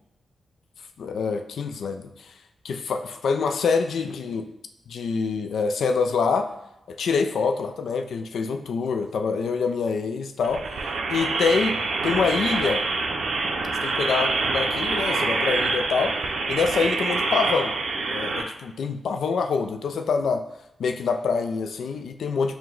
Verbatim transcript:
é, King's Landing, que fa- faz uma série de, de, de, é, cenas lá. Eu tirei foto lá também, porque a gente fez um tour, eu tava eu e a minha ex e tal. E tem, tem uma ilha, você tem que pegar um barquinho, né? Você vai pra ilha e tal. E nessa ilha tem um monte de pavão. É, é tipo, tem pavão a rodo. Então você tá na, meio que na prainha assim, e tem um monte de